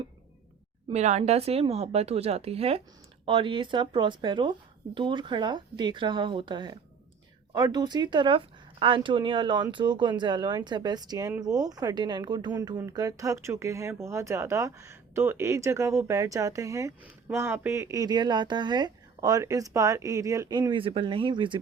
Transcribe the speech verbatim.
Miranda से मोहब्बत हो जाती है और ये सब प्रॉस्पेरो दूर खड़ा देख रहा होता है। और दूसरी तरफ Antonio, Alonso, Gonzalo and Sebastian वो फर्डिनेंड को ढूंढ ढूंढ कर थक चुके हैं बहुत ज़्यादा, तो एक जगह वो बैठ जाते हैं। वहाँ पे एरियल आता है और इस बार एरियल इनविजिबल नहीं विजिबल